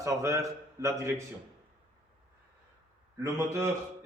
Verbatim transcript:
à travers la direction. Le moteur